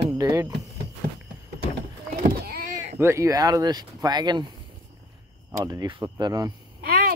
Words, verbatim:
Dude, let you out of this wagon. Oh, did you flip that on?